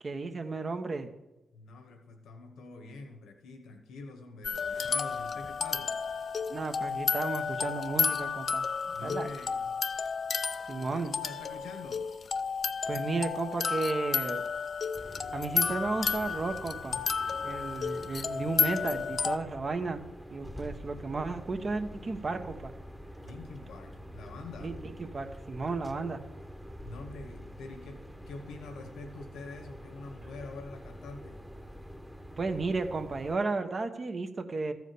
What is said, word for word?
¿Qué dice el mero hombre? No, hombre, pues estamos todo bien, hombre, aquí tranquilos, hombre, relajados. ¿Y usted qué tal? Nada, pues aquí estábamos escuchando música, compa. No, ¿Verdad? hombre, Simón. ¿la está escuchando? Pues mire, compa, que a mí siempre me ha gustado el rock, compa. El, el new metal y toda esa vaina. Y pues lo que más escucho es el Linkin Park, compa. Linkin Park, la banda. Li- Linkin Park, Simón, la banda. No, hombre, Terry, ¿qué, qué opina al respecto usted de eso? Que una mujer ahora es la cantante. Pues mire, compa, yo la verdad sí he visto que